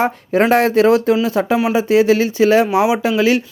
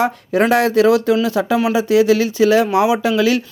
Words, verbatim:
இரண்டாயிரத்தி இருபத்தி ஒன்று சட்டமன்ற தேர்தலில் சில மாவட்டங்களில்